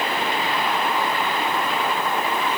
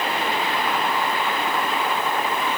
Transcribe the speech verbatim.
(no speech)